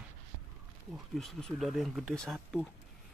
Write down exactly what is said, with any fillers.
Oh, justru sudah ada yang gede satu.